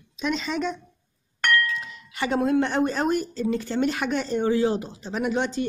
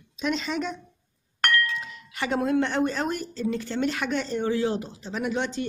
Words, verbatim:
تاني حاجه حاجه مهمه قوي قوي انك تعملي حاجه رياضه. طب انا دلوقتي